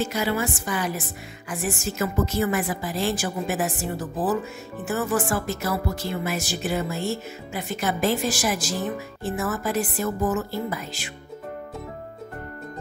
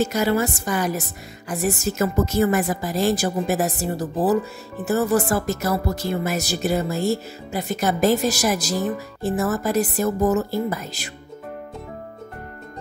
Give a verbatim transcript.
ficaram as falhas. Às vezes fica um pouquinho mais aparente algum pedacinho do bolo, então eu vou salpicar um pouquinho mais de grama aí para ficar bem fechadinho e não aparecer o bolo embaixo.